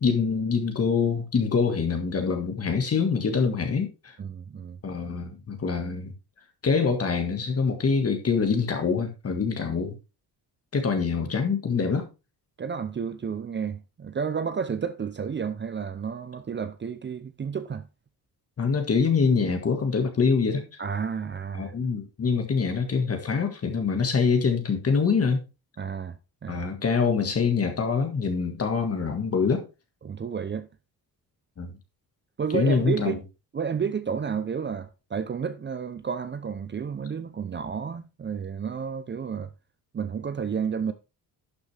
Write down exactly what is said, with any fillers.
Vin Vinco Vinco thì nằm gần lòng Bụng Hải xíu mà chưa tới Long Hải. Ừm, ừm. Ờ, hoặc là kế bảo tàng nó sẽ có một cái gọi kêu là Dinh Cậu á, ờ, Dinh Cậu, cái tòa nhà màu trắng cũng đẹp lắm. Cái đó anh chưa chưa có nghe. Cái đó nó có sự tích lịch sử gì không? Hay là nó nó chỉ là cái cái, cái kiến trúc thôi? Ờ, nó kiểu giống như nhà của công tử Bạc Liêu vậy đó. À, Ờ, à, nhưng mà cái nhà đó kiểu thời Pháp thì nó mà nó xây ở trên cái, cái núi nữa. à, Ờ, à, cao mà xây nhà to lắm, nhìn to mà rộng bự lắm. cũng thú vị á. Ờ, Với kiểu với như em biết cái lầu. với em biết cái chỗ nào kiểu là tại con nít ờ, con anh nó còn kiểu mấy đứa nó còn nhỏ á, rồi nó kiểu là mình không có thời gian cho mình